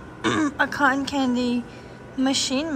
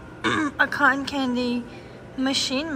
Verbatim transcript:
a cotton candy machine